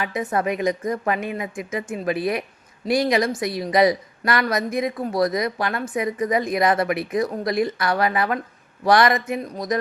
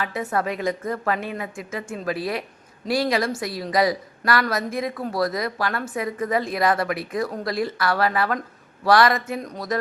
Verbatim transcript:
நாட்டு சபைகளுக்கு பண்ணின திட்டத்தின்படியே நீங்களும் செய்யுங்கள். நான் வந்திருக்கும் போது பணம் செருக்குதல் இராதபடிக்கு உங்களில் அவனவன் வாரத்தின் முதல்